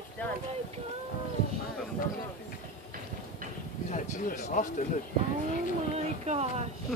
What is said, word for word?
Done. He's like, look, after, look. Oh my gosh.